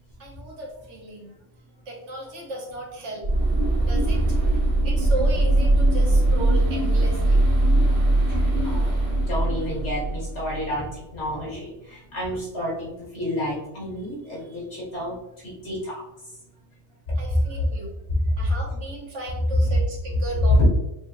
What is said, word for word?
I know that feeling. Technology does not help, does it? It's so easy to just scroll endlessly. Uh, don't even get me started on technology. I'm starting to feel like I need a digital tweet detox. I feel you. I have been trying to set sticker boundaries